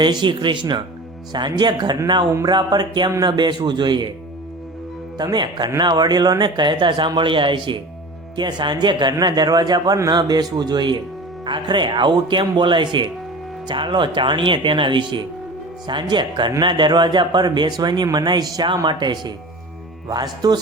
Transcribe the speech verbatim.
જય શ્રી કૃષ્ણ. સાંજે ઘરના ઉમરા પર કેમ ન બેસવું જોઈએ? તમે ઘરના વડીલોને કહેતા સાંભળ્યા હશે કે સાંજે ઘરના દરવાજા પર ન બેસવું જોઈએ. આખરે આવું કેમ બોલાય છે? ચાલો જાણીએ તેના વિશે. સાંજે ઘરના દરવાજા પર બેસવાની મનાઈ શા માટે છે? વાસ્તુ